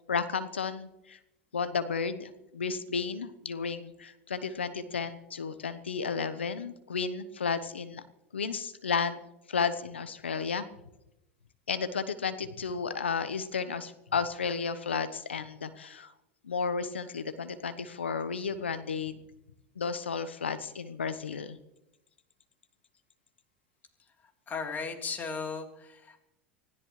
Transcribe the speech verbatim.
Rockhampton won the Bird, Brisbane during twenty ten to twenty eleven Queen floods in Queensland floods in Australia, and the twenty twenty-two uh, Eastern Aus- Australia floods, and more recently the twenty twenty-four Rio Grande do Sul floods in Brazil. All right. So